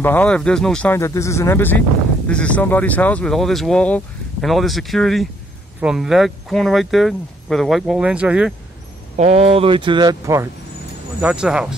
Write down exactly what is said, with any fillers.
Bahala, if there's no sign that this is an embassy, this is somebody's house with all this wall and all this security from that corner right there, where the white wall ends right here, all the way to that part. That's a house.